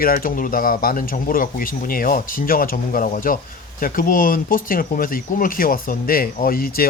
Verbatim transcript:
할 정도로다가 많은 정보를 갖고 계신 분이에요. 진정한 전문가라고 하죠. 제가 그분 포스팅을 보면서 이 꿈을 키워왔었는데 어 이제